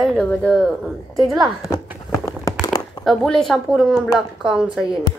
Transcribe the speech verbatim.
Daripada tu je lah. Uh, boleh campur dengan belakang saya ni.